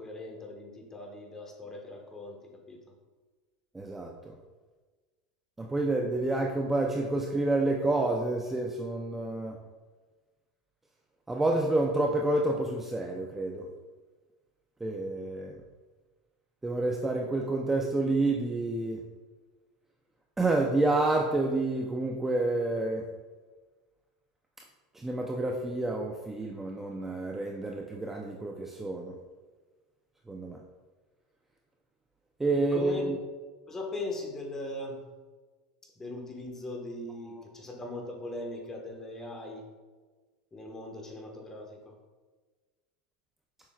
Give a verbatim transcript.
coerente all'identità lì della storia che racconti, capito? Esatto. Ma poi devi anche un po' circoscrivere le cose, nel senso non... a volte si prendono troppe cose troppo sul serio, credo. E devono restare in quel contesto lì di, di arte o di comunque cinematografia o film, non renderle più grandi di quello che sono, secondo me. E... Come, cosa pensi del... dell'utilizzo di, che c'è stata molta polemica delle A I nel mondo cinematografico?